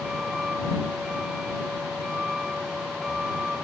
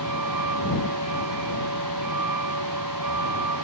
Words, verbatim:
(no speech)